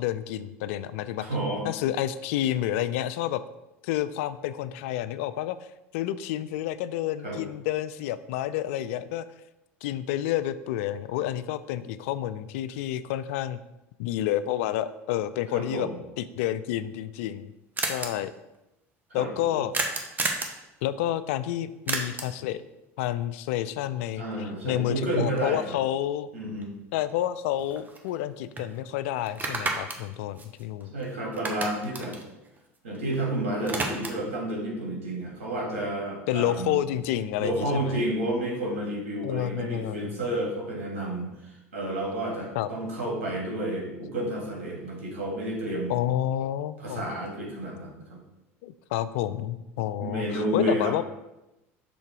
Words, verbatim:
เดินกินประเด็นอะหมายถึงว่าอ๋อถ้าซื้อไอศครีมหรืออะไรเงี้ยชอบแบบคือความเป็นคนไทยอ่ะนึกออกป่ะก็ซื้อลูกชิ้นซื้ออะไรก็เดินกินเดิครับนเสียบไม้เดินอะไรอย่างเงี้ยก็กินไปเรื่อยไปเปื่อยอะไรเงี้ยโอ้ยอันนี้ก็เป็นอีกข้อมูลหนึ่งที่ที่ค่อนข้างดีเลยเพราะว่าเออเป็นคนที่แบบครับผมติดเดินกินจริงๆใช่แล้วก็ ครับแล้วก็การที่มี translate translation ในอ่าใช่ ในมือถือ Google อะก็ได้เพราะว่าเขาอืมใช่เพราะว่าเขาพูดอังกฤษกันไม่ค่อยได้ใช่ไหมครับคุณต้นที่นู่นใช่ครับบางร้านที่แบบอย่างที่ถ้าคุณบาสเดินที่แบบตั้งเดินญี่ปุ่นจริงๆอ่ะเขาอาจจะเป็นโลคอลจริงๆอะไรโลคอลอย่างนี้ใช่ไหมจริงเพราะว่ามีคนมารีวิวเอออะไรเงี้ยมีอินฟลูเอนเซอร์เขาไปแนะนำเออเราก็อาจจะครับต้องเข้าไปด้วย Google Translate บางทีเขาไม่ได้เตรียมอ๋อภาษาอังกฤษขนาดนั้นครับครับผมอ๋อเมนูเว้ยแต่หมายว่า เลยครับ